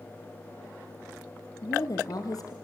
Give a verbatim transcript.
More than all his